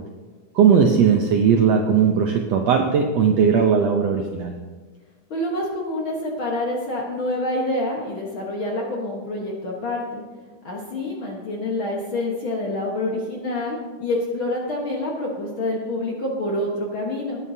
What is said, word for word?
¿Cómo deciden seguirla como un proyecto aparte o integrarla a la obra original? Pues lo más común es separar esa nueva idea y desarrollarla como un proyecto aparte. Así mantienen la esencia de la obra original y exploran también la propuesta del público por otro camino.